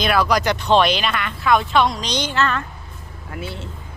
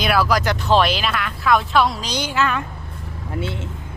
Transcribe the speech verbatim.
นี่เราก็จะถอยนะคะเข้าช่องนี้นะคะอันนี้